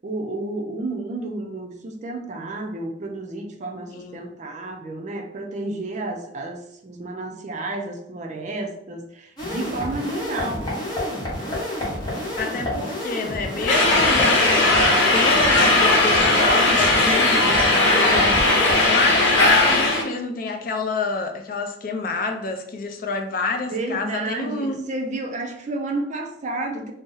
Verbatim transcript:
o, o, o mundo sustentável, produzir de forma Sim. sustentável, né? Proteger as, as, os mananciais, as florestas, de forma geral. Até porque, né, mesmo tendo essa preocupação com o meio ambiente, mesmo tem aquela, aquelas queimadas que destroem várias casas, até Verdade, nisso. você viu, acho que foi o ano passado